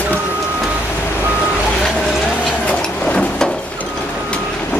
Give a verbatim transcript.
(no speech)